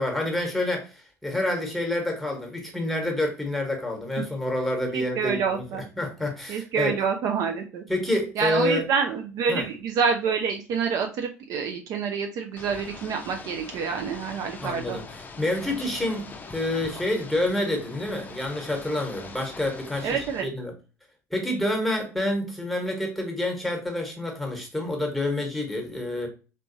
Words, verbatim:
var. Hani ben şöyle e, herhalde şeylerde kaldım. üç binlerde dört binlerde kaldım. En son oralarda bir Keşke öyle yerdeydim. olsa. Keşke Evet. öyle olsa maalesef. Peki Yani o e, yüzden böyle heh, bir- güzel böyle kenara atırıp e, kenara yatırıp güzel birikim yapmak gerekiyor yani her halükarda. anladım. Mevcut işin e, şey dövme dedin değil mi? Yanlış hatırlamıyorum. Başka birkaç Evet iş evet. şeydi de. Peki dövme ben memlekette bir genç arkadaşımla tanıştım. O da dövmeciydi. E,